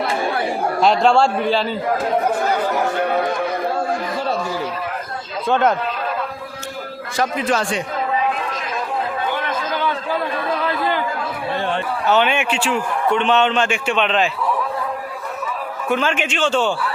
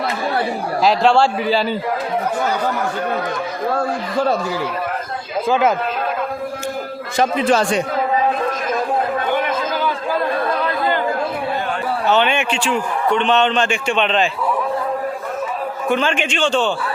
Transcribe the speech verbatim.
हैदराबाद बिरयानी छोटा सब किछु আছে অনেক কিছু কুরমা উরমা দেখতে পাড় रहा है কুরমার কেজি কত